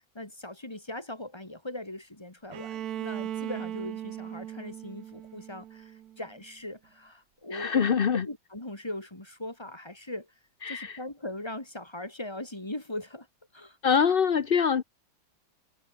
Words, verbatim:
那小区里其他小伙伴也会在这个时间出来玩，那基本上就是一群小孩儿穿着新衣服互相展示。我我不知道这个传统是有什么说法，还是就是单纯让小孩儿炫耀新衣服的。啊，这样